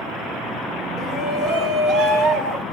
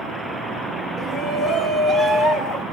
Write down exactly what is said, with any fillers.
(no speech)